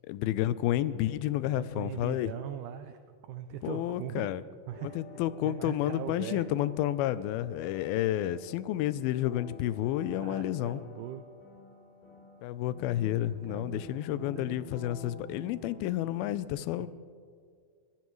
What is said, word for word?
brigando com o Embiid no O garrafão. Fala aí. Embidão lá, com o Pô, Antetokounmpo. cara, quanto ele tocou tomando Marcar o banjinha, Beck. tomando trombada. É, é cinco meses dele jogando de pivô e é uma Ah, lesão. acabou. Acabou a carreira. Não, deixa Acabou. ele jogando ali, fazendo essas. Ele nem tá enterrando mais, ele tá só